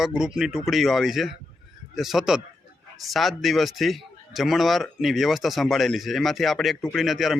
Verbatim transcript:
ગ્રુપની ટુકડીઓ આવી છે જે સતત સાત દિવસથી જમણવારની વ્યવસ્થા સંભાળેલી છે। એમાંથી આપણે એક ટુકડીને અત્યારે